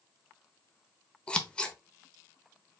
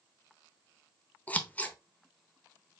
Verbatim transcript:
(no speech)